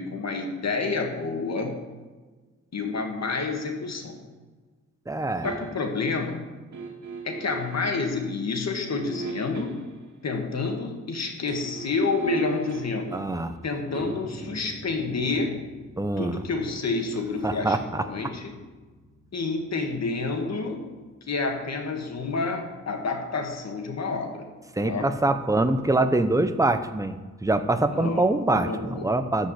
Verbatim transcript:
uma ideia boa e uma má execução. Só que o problema é que a má execução, e isso eu estou dizendo, tentando esquecer, ou melhor dizendo, ah. tentando suspender ah. tudo que eu sei sobre o Flashpoint e entendendo que é apenas uma adaptação de uma obra. Sem tá? passar pano, porque lá tem dois Batman. Tu já passa pano para um Batman, agora para